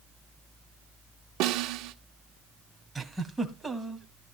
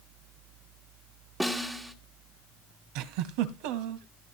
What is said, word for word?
(no speech)